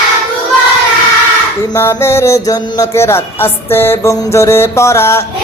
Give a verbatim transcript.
ইমামের জন্য কেরাত আস্তে এবং জোরে পড়া।